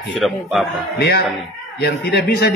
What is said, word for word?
Sirup apa? Lihat, yang tidak bisa